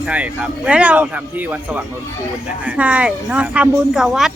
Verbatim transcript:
ใช่ครับแล้วเราทำที่วัดสว่างนนคูนนะฮะใช่เนาะทำบุญกับวัด